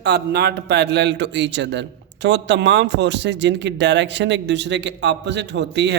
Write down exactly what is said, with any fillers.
Are not parallel to each other. तो वो तमाम फोर्सेस जिनकी डायरेक्शन एक दूसरे के अपोजिट होती है